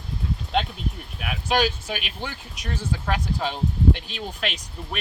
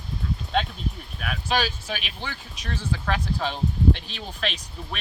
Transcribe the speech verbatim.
That could be huge, Dad. So, so if Luke chooses the classic title, then he will face the winner